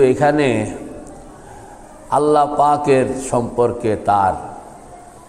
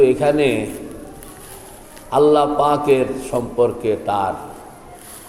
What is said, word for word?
এখানে আল্লাহ পাকের সম্পর্কে তার